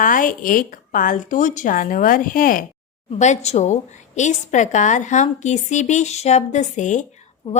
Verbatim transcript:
गाय एक पालतू जानवर है। बच्चों, इस प्रकार हम किसी भी शब्द से